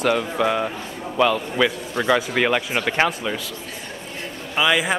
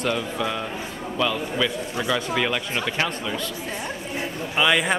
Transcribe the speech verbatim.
of, uh, well, with regards to the election of the councillors. I have